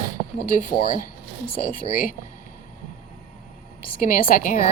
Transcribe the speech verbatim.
We'll do four instead of three. Just give me a second here.